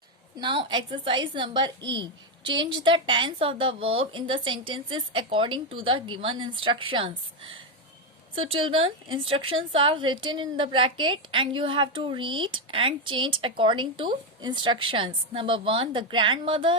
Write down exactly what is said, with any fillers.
Now exercise number E. Change the tense of the verb in the sentences according to the given instructions. So children, instructions are written in the bracket and you have to read and change according to instructions. Number one, the grandmother